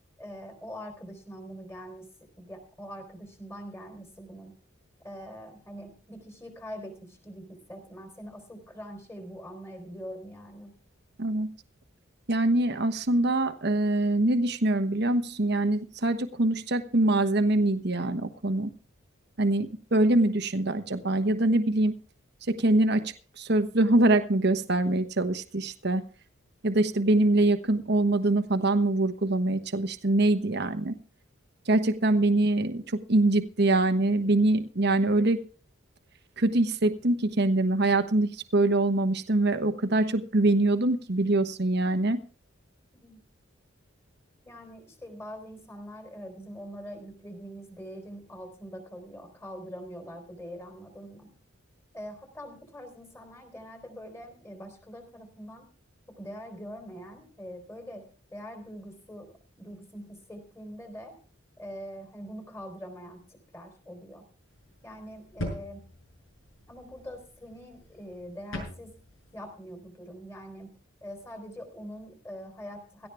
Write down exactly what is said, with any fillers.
e, o arkadaşından bunu gelmesi, o arkadaşından gelmesi bunun. Ee, hani bir kişiyi kaybetmiş gibi hissetmen. Seni asıl kıran şey bu, anlayabiliyorum yani. Evet. Yani aslında e, ne düşünüyorum biliyor musun? Yani sadece konuşacak bir malzeme miydi yani o konu? Hani böyle mi düşündü acaba? Ya da ne bileyim işte kendini açık sözlü olarak mı göstermeye çalıştı işte? Ya da işte benimle yakın olmadığını falan mı vurgulamaya çalıştı? Neydi yani? Gerçekten beni çok incitti yani. Beni yani öyle kötü hissettim ki kendimi. Hayatımda hiç böyle olmamıştım ve o kadar çok güveniyordum ki biliyorsun yani. Yani işte bazı insanlar e, bizim onlara yüklediğimiz değerin altında kalıyor. Kaldıramıyorlar bu değeri, anladın mı? E, hatta bu tarz insanlar genelde böyle e, başkaları tarafından çok değer görmeyen, e, böyle değer duygusu duygusunu hissettiğinde de e, hani bunu kaldıramayan tipler oluyor. Yani e, ama burada seni e, değersiz yapmıyor bu durum. Yani e, sadece onun e, hayat